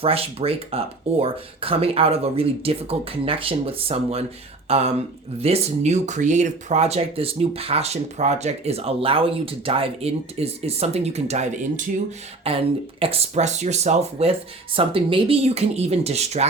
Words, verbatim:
fresh breakup or coming out of a really difficult connection with someone, um, this new creative project, this new passion project is allowing you to dive in, is, is something you can dive into and express yourself with, something maybe you can even distract